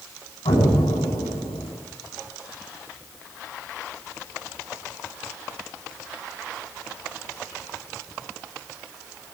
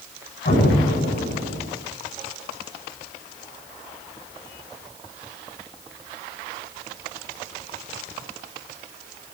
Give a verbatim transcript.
(no speech)